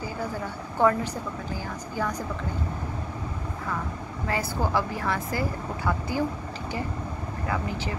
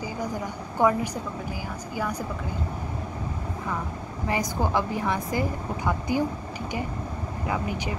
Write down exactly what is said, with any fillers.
देखा ज़रा, कॉर्नर से पकड़ लें, यहाँ से यहाँ से पकड़ें। हाँ, मैं इसको अब यहाँ से उठाती हूँ, ठीक है, फिर आप नीचे